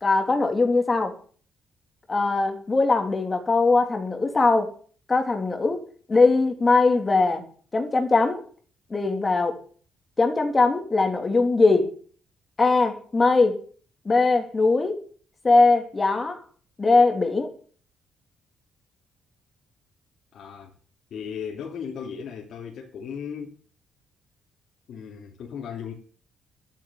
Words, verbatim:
à, có nội dung như sau. À, vui lòng điền vào câu thành ngữ sau. Câu thành ngữ đi, may, về, chấm chấm chấm. Điền vào chấm chấm chấm là nội dung gì? A. Mây, B. Núi, C. Gió, D. Biển. À, thì đối với những câu dễ này tôi chắc cũng cũng không cần dùng